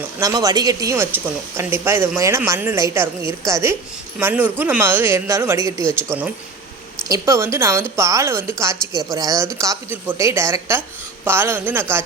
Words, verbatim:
நம்ம வடிகட்டியும் வச்சுக்கணும் கண்டிப்பாக. இது ஏன்னா மண் லைட்டாக இருக்கும், இருக்காது மண் இருக்கும், நம்ம அது இருந்தாலும் வடிகட்டி வச்சுக்கணும். இப்போ வந்து நான் வந்து பாலை வந்து காய்ச்சிக்க போகிறேன். அதாவது காப்பித்தூள் போட்டே டைரெக்டாக பாலை வந்து நான் காய்ச்சி